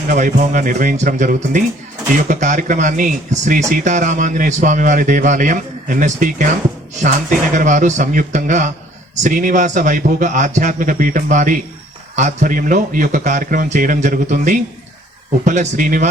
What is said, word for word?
వైభవంగా నిర్వహించడం జరుగుతుంది. ఈ యొక్క కార్యక్రమాన్ని శ్రీ సీతారామాంజనేయ స్వామి వారి దేవాలయం, ఎన్ఎస్పి క్యాంప్, శాంతినగర్ వారు సంయుక్తంగా శ్రీనివాస వైభోగ ఆధ్యాత్మిక పీఠం వారి ఆధ్వర్యంలో ఈ యొక్క కార్యక్రమం చేయడం జరుగుతుంది. ఉప్పల శ్రీనివాస్